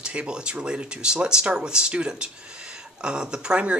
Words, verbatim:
table it's related to. So let's start with student. Uh, the primary